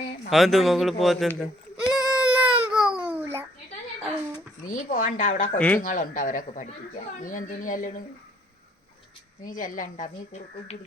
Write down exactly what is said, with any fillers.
അത് മകള് പോവാത്ത നീ പോണ്ട, അവിടെ കൊച്ചുങ്ങളുണ്ട് അവരൊക്കെ പഠിപ്പിക്കാൻ. നീ എന്തിനു ചെല്ലണ്? നീ ചെല്ലണ്ട, നീ കുറുക്കും